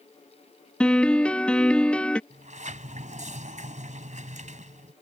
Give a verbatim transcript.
(no speech)